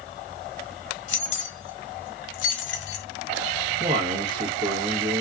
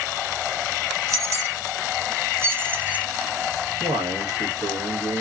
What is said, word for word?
Why is it doing